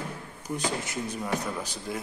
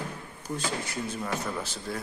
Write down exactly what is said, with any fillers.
Bu səkkizinci mərtəbəsidir.